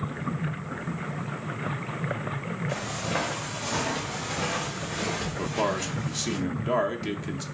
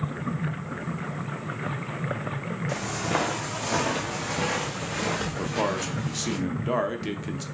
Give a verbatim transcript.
So far as you can see in the dark, it can